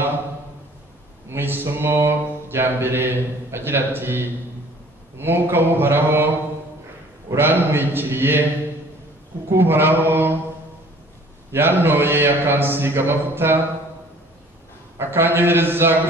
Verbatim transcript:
mu isomo rya mbere agira ati umwuka w'Uhoraho urantwikiriye kuko Uhoraho yantoye akansiga amavuta akanyohereza